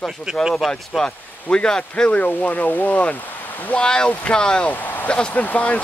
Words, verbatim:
Special trilobite spot. We got Paleo one oh one, Wild Kyle, Dustin Fine